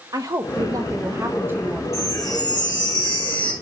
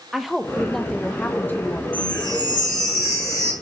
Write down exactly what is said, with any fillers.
I hope that nothing will happen to you on this.